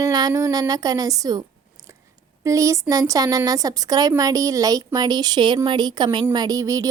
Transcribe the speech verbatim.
ನಾನು ನನ್ನ ಕನಸು. ಪ್ಲೀಸ್ ನನ್ನ ಚಾನಲ್ನ ಸಬ್ಸ್ಕ್ರೈಬ್ ಮಾಡಿ, ಲೈಕ್ ಮಾಡಿ, ಶೇರ್ ಮಾಡಿ, ಕಮೆಂಟ್ ಮಾಡಿ. ವಿಡಿಯೋ